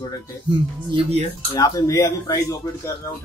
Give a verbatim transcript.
Product है। ये भी है। यहाँ पे मैं अभी प्राइस ऑपरेट कर रहा हूँ